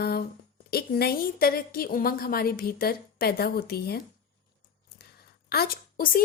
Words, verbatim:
एक नई तरह की उमंग हमारे भीतर पैदा होती है। आज उसी